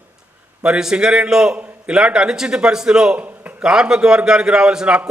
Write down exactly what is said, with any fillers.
మరి సింగరేణిలో ఇలాంటి అనిశ్చిత పరిస్థితిలో కార్మిక వర్గానికి రావాల్సిన హక్కు